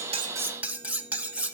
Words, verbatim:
(no speech)